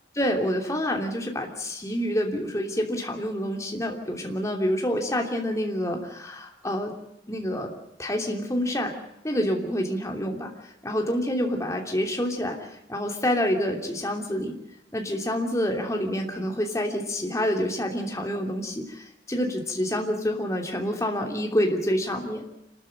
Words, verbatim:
对，我的方法呢，就是把其余的比如说一些不常用的东西，那有什么呢？比如说我夏天的那个，呃，那个台形风扇，那个就不会经常用吧，然后冬天就会把它直接收起来，然后塞到一个纸箱子里。那纸箱子，然后里面可能会塞一些其他的，就夏天常用的东西，这个纸纸箱子最后呢，全部放到衣柜的最上面。